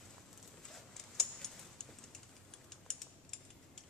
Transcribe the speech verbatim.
(no speech)